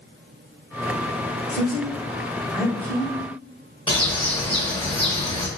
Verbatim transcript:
Susan, I'm Kim.